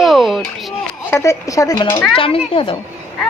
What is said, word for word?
সাথে সাথে বানাও, চামিচ দিয়ে দাও।